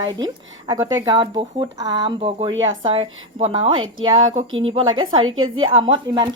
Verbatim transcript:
দিম আগতে গাঁৱত বহুত আম বগৰী আচাৰ বনাও এতিয়া আকৌ কিনিব লাগে চাৰি কেজি আমত ইমান